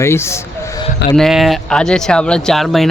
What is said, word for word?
અને આજે છે આપણે ચાર મહિના